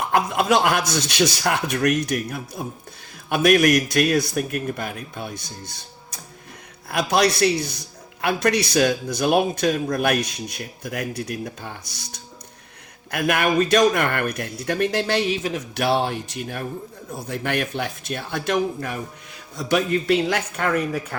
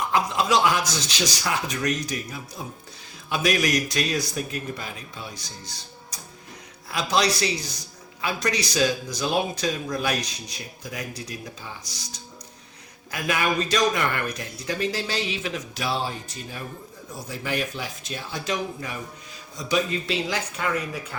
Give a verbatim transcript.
I've, I've not had such a sad reading. I'm, I'm, I'm nearly in tears thinking about it, Pisces. Uh, Pisces, I'm pretty certain there's a long-term relationship that ended in the past. And now we don't know how it ended. I mean, they may even have died, you know, or they may have left you. I don't know. But you've been left carrying the cat.